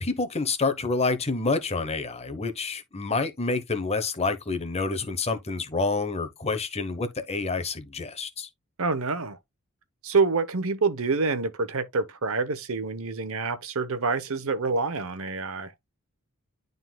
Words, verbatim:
People can start to rely too much on A I, which might make them less likely to notice when something's wrong or question what the A I suggests. Oh, no. So, what can people do then to protect their privacy when using apps or devices that rely on A I?